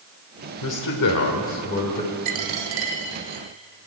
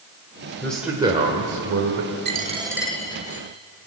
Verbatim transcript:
Mister Derrant vuelve.